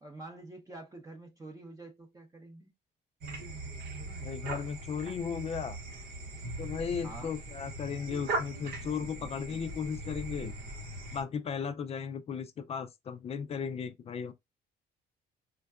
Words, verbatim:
और मान लीजिए कि आपके घर में चोरी हो जाए तो क्या करेंगे? भाई घर में चोरी हो गया तो भाई एक तो हाँ। क्या करेंगे, उसमें फिर चोर को पकड़ने की कोशिश करेंगे। बाकी पहला तो जाएंगे पुलिस के पास, कंप्लेन करेंगे कि भाई